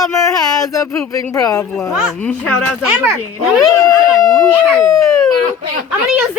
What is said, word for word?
Summer has a pooping problem. What? Shout out to Amber. Amber. Amber. I'm gonna use